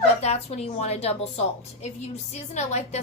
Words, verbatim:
but that's when you want a double salt. If you season it like this